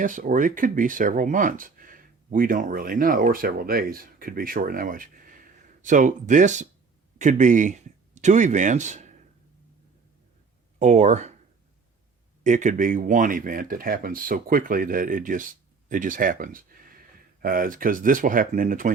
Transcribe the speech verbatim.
Yes, or it could be several months. We don't really know, or several days. Could be short that much. So this could be two events, or it could be one event that happens so quickly that it just it just happens. Because uh, this will happen in the twinkling